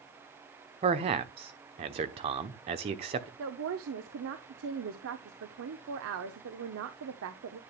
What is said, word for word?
"Perhaps," answered Tom, as he accepted. The abortionist could not continue his practice for twenty-four hours if it were not for the fact that